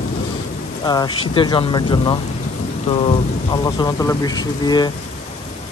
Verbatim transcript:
শীতের জন্মের জন্য। তো আল্লাহ সুবহানাহু ওয়া তাআলা বৃষ্টি দিয়ে